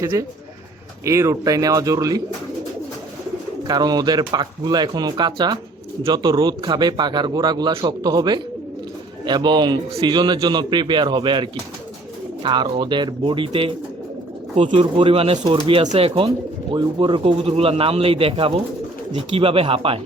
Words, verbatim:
যে এই রোডটাই নেওয়া জরুরি, কারণ ওদের পাকগুলো এখনও কাঁচা, যত রোদ খাবে পাকার গোড়াগুলা শক্ত হবে এবং সিজনের জন্য প্রিপেয়ার হবে আর কি। আর ওদের বডিতে প্রচুর পরিমাণে চর্বি আছে। এখন ওই উপরের কবুতরগুলো নামলেই দেখাবো যে কিভাবে হাঁপায়।